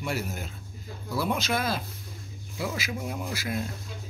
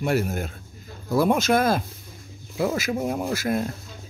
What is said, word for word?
Смотри наверх. Была Моша! Хорошая была Моша!